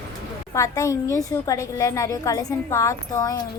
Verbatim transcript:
பார்த்தா இங்கேயும் ஷூ கிடைக்கல. நிறைய கலெக்ஷன் பார்த்தோம். எங்களுக்கு